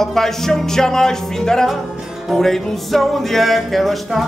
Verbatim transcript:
A paixão que jamais findará, por a ilusão onde é que ela está.